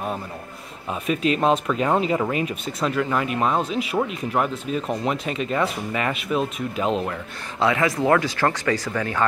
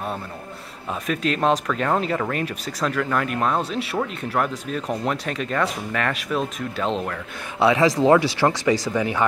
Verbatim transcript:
Phenomenal. Uh, fifty-eight miles per gallon, you got a range of six hundred ninety miles. In short, you can drive this vehicle on one tank of gas from Nashville to Delaware. Uh, it has the largest trunk space of any hybrid.